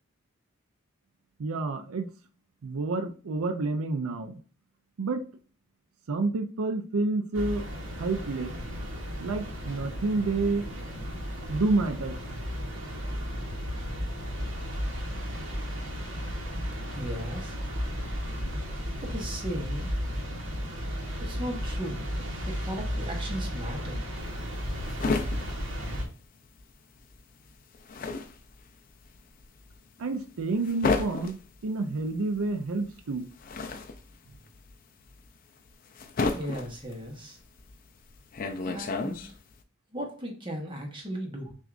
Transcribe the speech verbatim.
Yeah, it's over over blaming now. But some people feels uh, helpless, like nothing they do matters. Yes, but they say it's not true. The collective actions matter. And staying informed in a healthy way helps too. Yes, yes. Handling And sounds? what we can actually do.